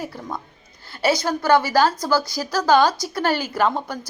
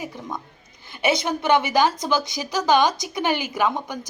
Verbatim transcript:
ಕಾರ್ಯಕ್ರಮ. ಯಶವಂತಪುರ ವಿಧಾನಸಭಾ ಕ್ಷೇತ್ರದ ಚಿಕ್ಕನಹಳ್ಳಿ ಗ್ರಾಮ ಪಂಚಾಯತ್